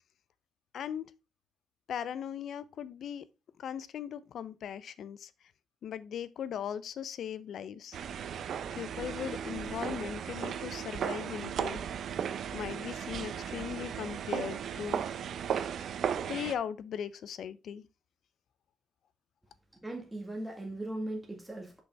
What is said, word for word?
And paranoia could be constant to compassions, but they could also save lives. People would involve mentally to survive anything might be seem extremely compared to pre-outbreak society. And even the environment itself